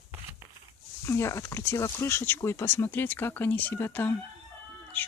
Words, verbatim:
Я открутила крышечку и посмотреть, как они себя там